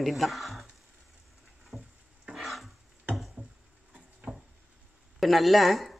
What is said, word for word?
இதுதான் இப்போ நல்லா